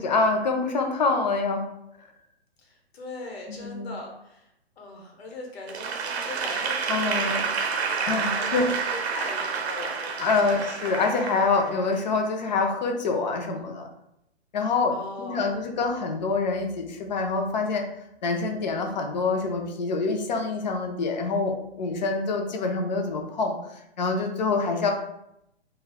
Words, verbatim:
啊，跟不上趟了要。对，真嗯。的。呃，而且感觉就是这些小众嗯，品牌，呃，就对。都太多了，这呃，些是，而且还要有的时候就是还要喝酒啊什么的。然后经常就哦。是跟很多人一起吃饭，然后发现男生点了很多什么啤酒，就一箱一箱地点，然后女生就基本上没有怎么碰，然后就最后还是要